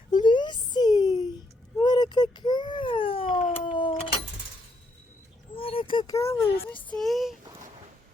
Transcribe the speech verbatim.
Lucy, what a good girl. What a good girl, Lucy.